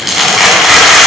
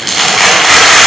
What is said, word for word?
(no speech)